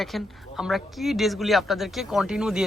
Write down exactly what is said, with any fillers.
দেখেন আমরা কি ড্রেসগুলি আপনাদেরকে কন্টিনিউ দিয়ে